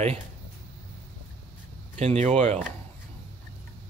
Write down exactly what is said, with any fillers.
in the oil.